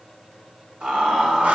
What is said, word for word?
(no speech)